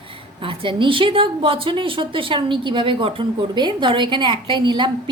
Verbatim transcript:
আচ্ছা, নিষেধক বচনের সত্য সারণী কিভাবে গঠন করবে? ধরো এখানে একটাই নিলাম